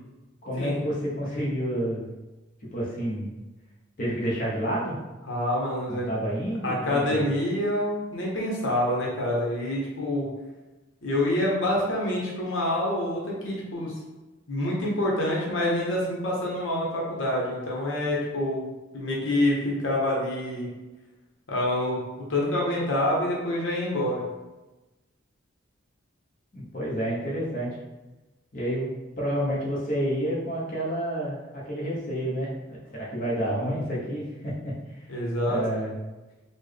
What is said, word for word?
Como é que Sim. você conseguiu, tipo assim, teve que deixar de lado? Ah, mano, Não é- estava indo? Como foi? academia eu nem pensava, né, cara? E, tipo, eu ia basicamente para uma aula ou outra que, tipo, s- muito importante, mas ainda assim passando mal na faculdade. Então é, tipo, meio que ficava ali, ah, o, o tanto que eu aguentava e depois já ia embora. Pois é, interessante. E aí, provavelmente você ia com aquela, aquele receio, né? Será que vai dar ruim isso aqui? Exato.